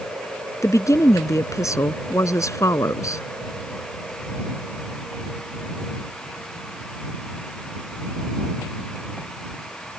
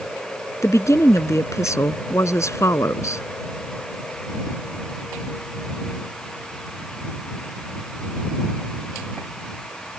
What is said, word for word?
The beginning of the epistle was as follows.